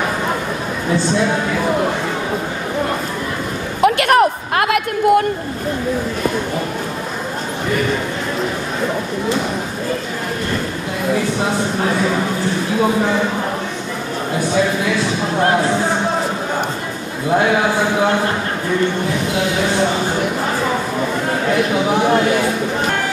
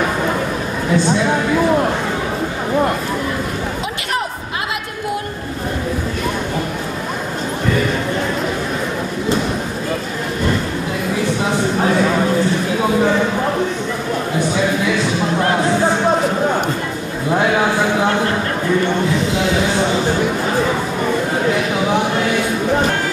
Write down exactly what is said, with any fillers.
Und geh rauf! Arbeit im Boden! Leider